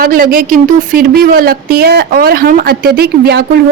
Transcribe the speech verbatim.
आग लगे किंतु फिर भी वह लगती है और हम अत्यधिक व्याकुल